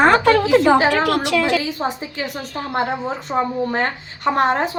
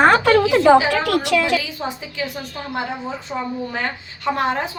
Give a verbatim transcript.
आप पर वो तो डॉक्टर टीचर। स्वास्थ्य केयर संस्था हमारा वर्क फ्रॉम होम है, हमारा